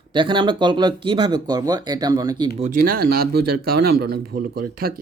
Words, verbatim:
তো এখানে আমরা কলগুলো কীভাবে করব এটা আমরা অনেকেই বুঝি না, না বোঝার কারণে আমরা অনেক ভুল করে থাকি।